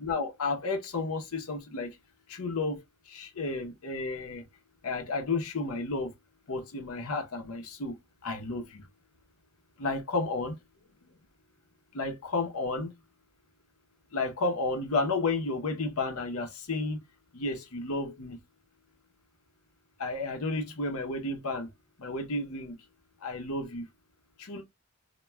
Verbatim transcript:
Now, I've heard someone say something like true love, sh- um, uh, I, I don't show my love, but in my heart and my soul, I love you. Like, come on, like, come on, like, come on. You are not wearing your wedding band and you are saying, yes, you love me. I, I don't need to wear my wedding band, my wedding ring. I love you. True.